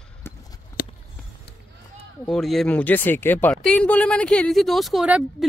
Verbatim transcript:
और ये मुझे सेके पड़। तीन बॉलें मैंने खेली थी, दो स्कोर है।